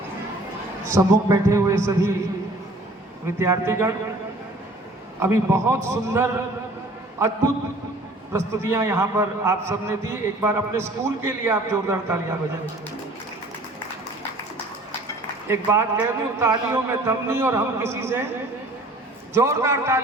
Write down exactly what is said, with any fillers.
सम्मुख बैठे हुए सभी विद्यार्थीगण, अभी बहुत सुंदर अद्भुत प्रस्तुतियां यहाँ पर आप सबने दी। एक बार अपने स्कूल के लिए आप जोरदार तालियां बजाएं। एक बात कह दूं, तालियों में दम नहीं और हम किसी से जोरदार ताली